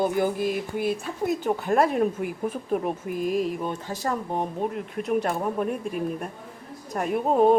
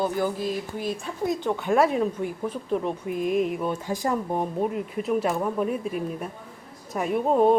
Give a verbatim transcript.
여기 부위, 탑부위 쪽 갈라지는 부위, 고속도로 부위 이거 다시 한번 모듈 교정 작업 한번 해드립니다. 자, 요거